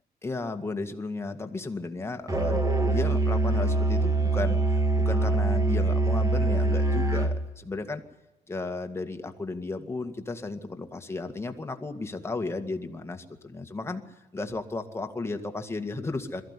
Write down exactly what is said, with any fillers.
Iya, bukan dari sebelumnya. Tapi sebenarnya, eee, dia melakukan hal seperti itu bukan bukan karena dia nggak mau ngabarin ya, enggak juga. Sebenarnya kan, eee, dari aku dan dia pun kita saling tukar lokasi, artinya pun aku bisa tahu ya dia di mana sebetulnya. Cuma kan nggak sewaktu-waktu aku lihat lokasinya dia terus kan.